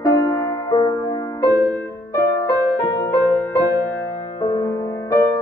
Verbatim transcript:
(no speech)